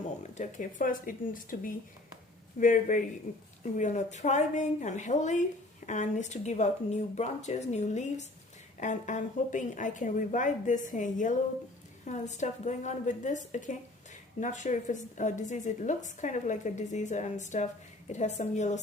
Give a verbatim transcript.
moment. Okay, first it needs to be very, very, you know, thriving and healthy, and needs to give out new branches, new leaves. And I'm hoping I can revive this uh, yellow uh, stuff going on with this. Okay, not sure if it's a disease. It looks kind of like a disease and stuff. It has some yellow